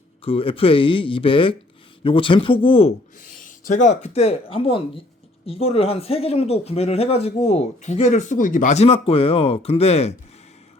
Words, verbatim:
그 에프에이 이백 요거 젠포고 제가 그때 한번 이, 이거를 한 세 개 정도 구매를 해가지고 두 개를 쓰고 이게 마지막 거예요. 근데